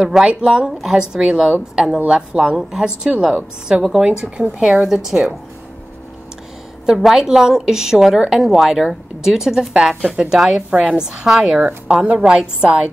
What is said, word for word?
The right lung has three lobes and the left lung has two lobes. So we're going to compare the two. The right lung is shorter and wider due to the fact that the diaphragm is higher on the right side